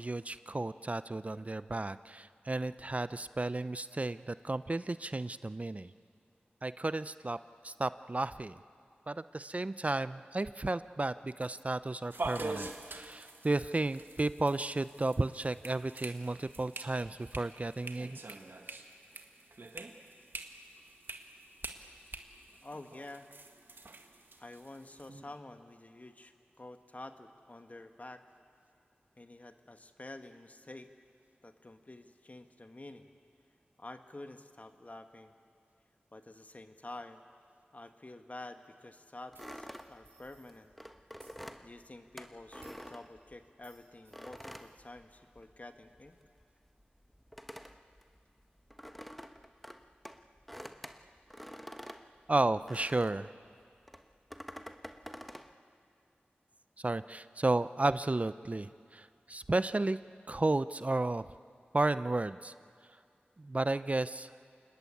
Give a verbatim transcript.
huge coat tattooed on their back, and it had a spelling mistake that completely changed the meaning. I couldn't stop, stop laughing, but at the same time, I felt bad because tattoos are permanent. Do you think people should double check everything multiple times before getting ink? Some nuts. Flipping? Oh yeah, I once saw someone with a huge coat tattooed on their back and it had a spelling mistake that completely changed the meaning. I couldn't stop laughing, but at the same time, I feel bad because tattoos are permanent. Do you think people should double check everything multiple times before getting ink? Oh, for sure. Sorry. So, absolutely. Especially codes or foreign words. But I guess